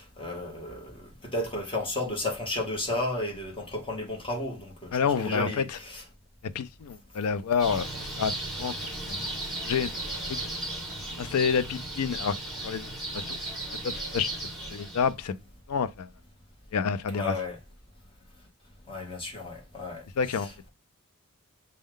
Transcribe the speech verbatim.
euh, peut-être faire en sorte de s'affranchir de ça et de- d'entreprendre les bons travaux. Donc, euh, Ah, je là, pense que on va déjà en les. fait, la piscine, on va l'avoir euh, rapidement. J'ai installé la piscine, alors que sur les installations, c'est pas tout ça, je fais les arbres, puis ça met du temps à faire, à faire des Ouais, racines. ouais, ouais, bien sûr, ouais, ouais. C'est ça qui est en fait.